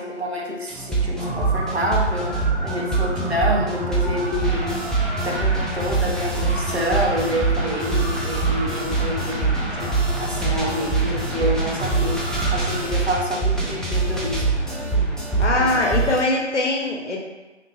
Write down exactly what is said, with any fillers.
No momento ele se sentiu desconfortável, ele falou que não, depois ele até perguntou da minha função, eu falei que assim, eu não sabia, assim, eu estava só muito pedindo isso. Ah, então ele tem...